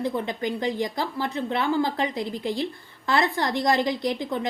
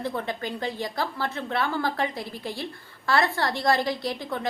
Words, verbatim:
கலந்து கொண்ட பெண்கள் இயக்கம் மற்றும் கிராம மக்கள் தெரிவிக்கையில் அரசு அதிகாரிகள் கேட்டுக்கொண்ட